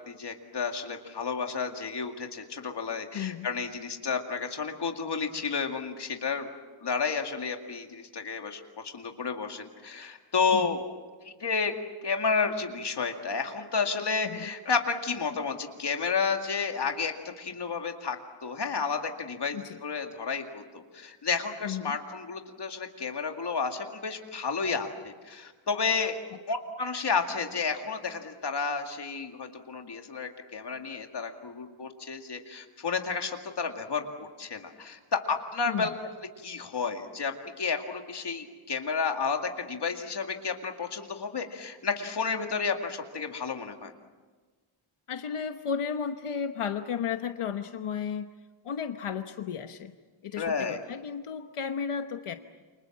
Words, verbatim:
প্রতি যে একটা আসলে ভালোবাসা জেগে উঠেছে ছোটবেলায়। হুম। কারণ এই জিনিসটা আপনার কাছে অনেক কৌতূহলী ছিল এবং সেটার দ্বারাই আসলে আপনি এই জিনিসটাকে বাস পছন্দ করে বসেন। তো হুম, এই যে ক্যামেরার যে বিষয়টা, এখন তো আসলে হুম, মানে আপনার কি মতামত যে ক্যামেরা যে আগে একটা ভিন্নভাবে থাকতো, হ্যাঁ? আলাদা একটা ডিভাইস জি। ধরে ধরাই হতো। কিন্তু এখনকার হুম, স্মার্টফোন গুলোতে তো আসলে ক্যামেরা গুলোও আছে এবং বেশ ভালোই আছে। তবে হ্যাঁ, অনেক মানুষই আছে যে এখনো দেখা যায় যে তারা সেই হয়তো কোনো ডি এস এল আর একটা ক্যামেরা নিয়ে তারা ঘুরঘুর করছে যে ফোনে থাকা সত্ত্বেও তারা ব্যবহার করছে না। তা আপনার হুম। বেলায় আসলে কি হয়? যে আপনি কি এখনো কি সেই ক্যামেরা আলাদা একটা ডিভাইস হিসাবে কি আপনার পছন্দ হবে? নাকি ফোনের ভেতরেই আপনার সবথেকে ভালো মনে হয়? আসলে ফোনের মধ্যে ভালো ক্যামেরা থাকলে অনেক সময় অনেক ভালো ছবি আসে। এটা সত্যি কথা। রাইট। কিন্তু ক্যামেরা তো ক্যামেরা।